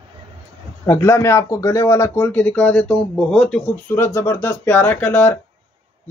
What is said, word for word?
अगला मैं आपको गले वाला खोल के दिखा देता हूँ। बहुत ही खूबसूरत ज़बरदस्त प्यारा कलर,